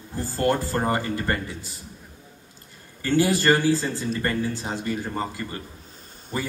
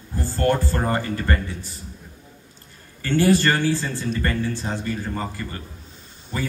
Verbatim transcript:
who fought for our independence. India's journey since independence has been remarkable. We